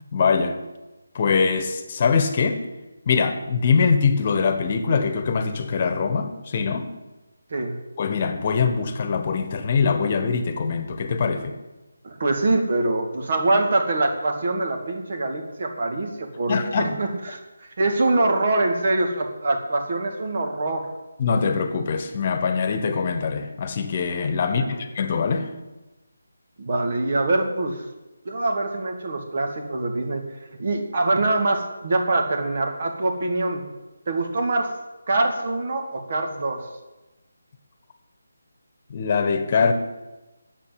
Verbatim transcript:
Vaya. Pues, ¿sabes qué? Mira, dime el título de la película, que creo que me has dicho que era Roma. Sí, ¿no? Sí. Pues mira, voy a buscarla por internet y la voy a ver y te comento. ¿Qué te parece? Pues sí, pero pues aguántate la actuación de la pinche Galizia Aparicio, porque es un horror, en serio, su actuación es un horror. No te preocupes, me apañaré y te comentaré. Así que la mía y te comento, ¿vale? Vale, y a ver, pues, yo a ver si me he hecho los clásicos de Disney. Y a ver, nada más, ya para terminar, a tu opinión, ¿te gustó más Cars uno o Cars dos? La de Car...